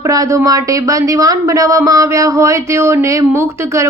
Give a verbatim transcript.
અપરાધો માટે બંદીવાન બનાવવામાં આવ્યા હોય તેઓને મુક્ત કરવા